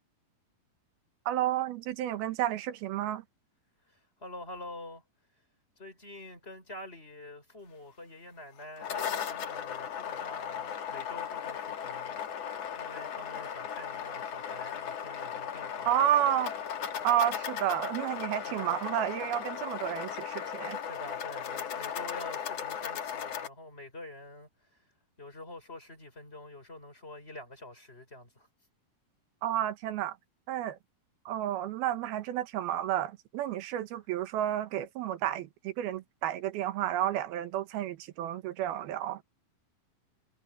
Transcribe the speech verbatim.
Hello，你最近有跟家里视频吗？h e l l o h e l l o 最近跟家里父母和爷爷奶奶，呃，每周会视频，因为他们想带我的小孩儿，每天都要视频。哦，哦，是的，那你还挺忙的，因为要跟这么多人一起视频。对的，对，每每周要视频三次，然后每个人有时候说十几分钟，有时候能说一两个小时这样子。啊、天呐，那哦，那那还真的挺忙的。那你是就比如说给父母打一一个人打一个电话，然后两个人都参与其中，就这样聊。